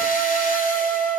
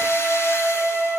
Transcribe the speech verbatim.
(no speech)